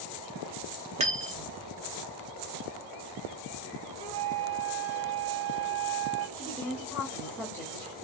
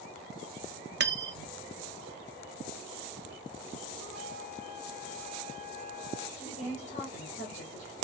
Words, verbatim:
Subject.